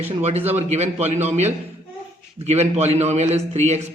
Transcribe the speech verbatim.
What is our given polynomial? The given polynomial is three x